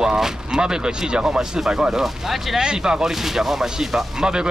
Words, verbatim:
哇，唔捌买过四只，看卖四百块了。来一个。四百块你四只，看卖四百，唔捌买过。